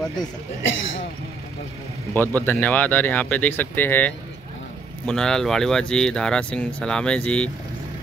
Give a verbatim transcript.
बहुत बहुत धन्यवाद। और यहाँ पे देख सकते हैं मुन्नालाल वाड़ीवा जी, धारा सिंह सलामे जी,